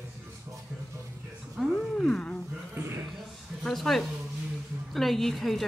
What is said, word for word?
Mmm. That's like, you know, U K